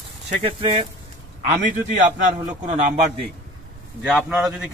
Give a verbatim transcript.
সেক্ষেত্রে আমি যদি আপনার হলো কোনো নাম্বার দিই যে আপনারা যদি